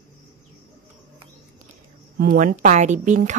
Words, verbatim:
ม้วนปลายริบบิ้นเข้า